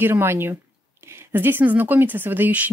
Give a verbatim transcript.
Германию. Здесь он знакомится с выдающимися